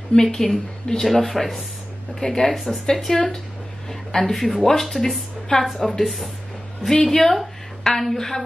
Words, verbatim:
making the jollof rice. Okay guys, so stay tuned. And if you've watched this part of this video and you have